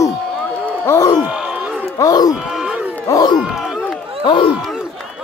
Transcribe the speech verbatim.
Oh! Oh! Oh! Oh!